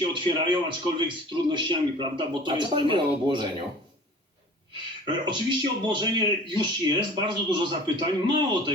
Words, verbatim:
się otwierają, aczkolwiek z trudnościami, prawda? Bo to A jest co pan temat... o obłożeniu? Oczywiście obłożenie już jest, bardzo dużo zapytań, mało tego.